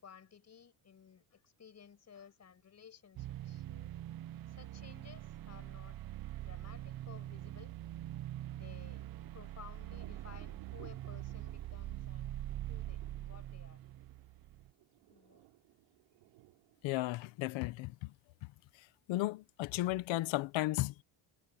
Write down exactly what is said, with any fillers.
quantity in experiences and relationships. So, such changes are not dramatic or visible, they profoundly define who a person becomes and who they what they are. Yeah, definitely. You know, achievement can sometimes